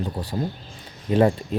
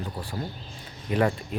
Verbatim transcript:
అందుకోసము ఇలా